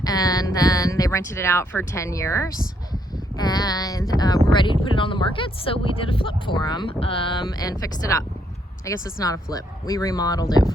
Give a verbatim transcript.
and then they rented it out for ten years. And uh, we're ready to put it on the market, so we did a flip for them um, and fixed it up. I guess it's not a flip. We remodeled it